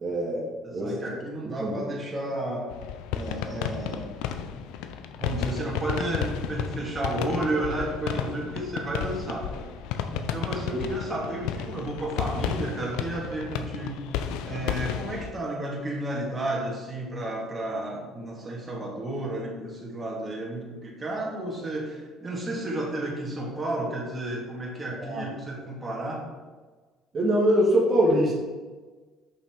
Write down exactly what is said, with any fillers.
Só que aqui não dá para deixar. É, vamos dizer, você não pode fechar o olho, né? Depois não ver porque você vai dançar. Então, assim, eu queria saber, como eu vou com a família, cara, eu queria ver contigo, é, como é que tá o negócio de criminalidade, assim, pra, pra nascer em Salvador, ali por esses lados aí, é muito complicado? Ou você, eu não sei se você já esteve aqui em São Paulo, quer dizer, como é que é aqui, pra você comparar? Eu não, eu sou paulista.